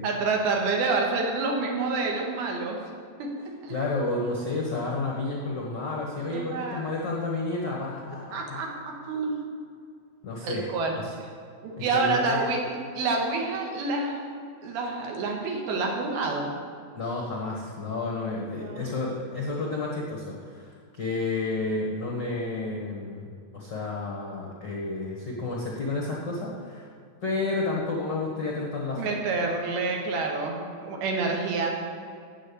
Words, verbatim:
a tratar de llevarse los mismos de ellos malos. Claro, no sé, se agarran a piñas con los malos, así, oye, ¿por qué estás molestando a mi nieta? No sé. Tal cual. No sé. Y ahora la Ouija, la Ouija la, la, la has visto, la has jugado. No, jamás. No, no, eso es otro tema chistoso. Que no me. O sea, eh, soy como escéptico en esas cosas, pero tampoco me gustaría tentar la fe. Meterle, claro, energía.